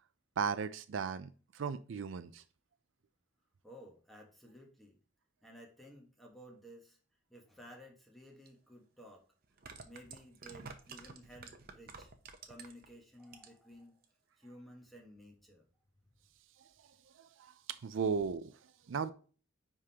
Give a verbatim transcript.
parrots than from humans. Oh, absolutely. And I think about this, if parrots really could talk, maybe they'd even help bridge communication between humans and nature. Whoa. Now